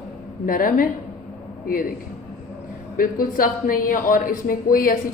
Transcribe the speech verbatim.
नरम है, ये देखिए बिल्कुल सख्त नहीं है और इसमें कोई ऐसी